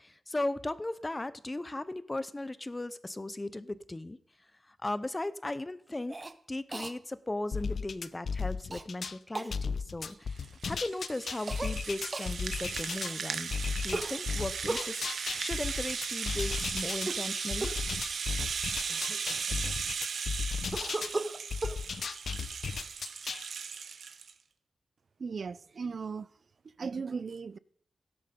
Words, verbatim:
So, talking of that, do you have any personal rituals associated with tea? Uh, besides, I even think tea creates a pause in the day that helps with mental clarity. So, have you noticed how tea breaks can reset your mood? And do you think workplaces should encourage tea breaks more intentionally? Yes, you know, I do believe that